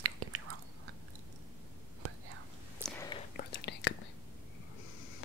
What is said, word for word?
Don't get me wrong. But yeah, birthday cake could be